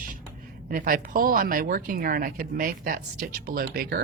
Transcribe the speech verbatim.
And if I pull on my working yarn, I could make that stitch below bigger.